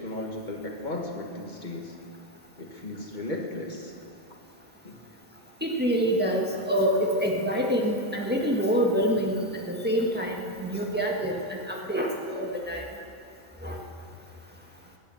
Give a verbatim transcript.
technological advancement these days. It feels relentless. It really does. Uh, it's exciting and little overwhelming at the same time. New gadgets and updates all the time.